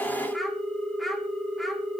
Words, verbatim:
(no speech)